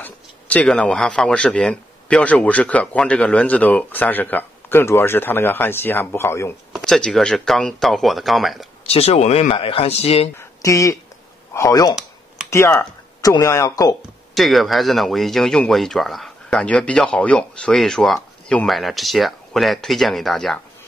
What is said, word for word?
这个呢我还发过视频，标是五十克，光这个轮子都三十克，更主要是它那个焊锡还不好用。这几个是刚到货的，刚买的。其实我们买焊锡，第一好用，第二重量要够。这个牌子呢我已经用过一卷了，感觉比较好用，所以说又买了这些回来推荐给大家。